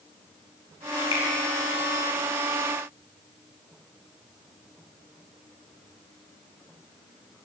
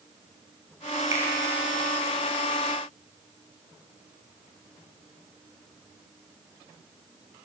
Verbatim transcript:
(no speech)